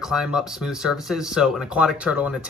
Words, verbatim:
climb up smooth surfaces. So an aquatic turtle and a